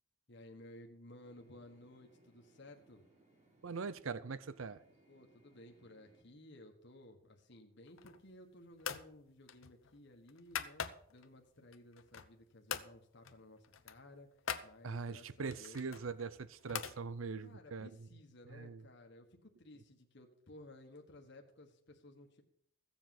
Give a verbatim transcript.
E aí, meu irmão, boa noite, tudo certo? Boa noite, cara. Como é que você tá? Pô, tudo bem por aqui. Eu tô, assim, bem porque eu tô jogando um videogame aqui e ali, né? Dando uma distraída dessa vida que às vezes dá uns tapas na nossa cara, mas Ah, a gente graças a Deus. precisa dessa distração mesmo, Cara, cara. precisa, né, É, cara? Eu fico triste de que eu, porra, em outras épocas as pessoas não tinham.